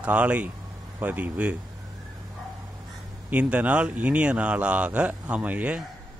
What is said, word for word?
காலை பதிவு. இந்த நாள் இனிய நாளாக அமைய